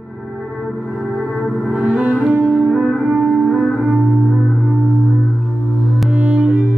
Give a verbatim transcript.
(no speech)